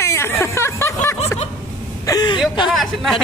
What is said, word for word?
Yung kaas na.